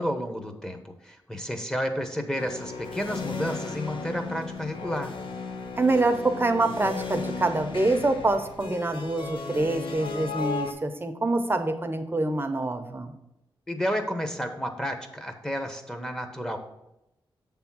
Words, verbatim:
ao longo do tempo. O essencial é perceber essas pequenas mudanças e manter a prática regular. É melhor focar em uma prática de cada vez ou posso combinar duas ou três desde o início? Assim, como saber quando incluir uma nova? O ideal é começar com uma prática até ela se tornar natural.